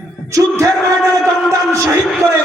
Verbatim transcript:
যুদ্ধের ময়দানে দমদাম শহীদ করে